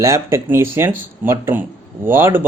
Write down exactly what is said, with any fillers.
lab technicians மற்றும் ward